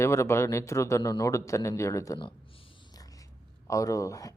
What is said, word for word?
ದೇವರ ಬಲ ನಿಂತಿರುವುದನ್ನು ನೋಡುತ್ತೇನೆಂದು ಹೇಳಿದನು. ಅವರು